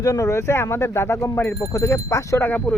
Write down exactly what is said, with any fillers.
জন্য রয়েছে আমাদের দাদা কোম্পানির পক্ষ থেকে পাঁচশো টাকা পুরো